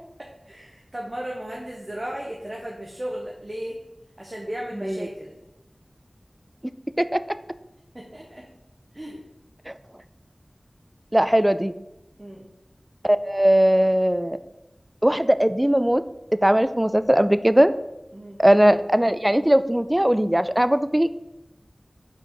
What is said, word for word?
طب مره مهندس زراعي اترفد من الشغل ليه؟ عشان بيعمل مشاكل. لا حلوه دي. أه... واحده قديمه موت اتعملت في مسلسل قبل كده. انا انا يعني انت لو فهمتيها قولي لي، عشان انا برضو في